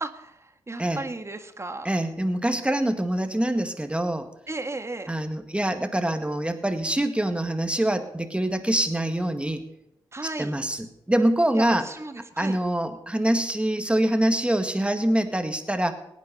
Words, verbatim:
あ、やっぱええ。りですか。ええ、でも昔からの友達なんですけど、ええええええ。あの、いや、だからあの、やっぱり宗教の話はできるだけしないようにしてまはい。す。で、向こういや、が、私もです。あはい。の、話そういう話をし始めたりしたら